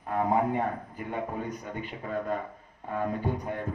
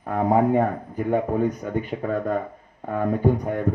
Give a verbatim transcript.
ಮಾನ್ಯ ಜಿಲ್ಲಾ ಪೊಲೀಸ್ ಅಧೀಕ್ಷಕರಾದ ಮಿಥುನ್ ಸಾಹೇಬ್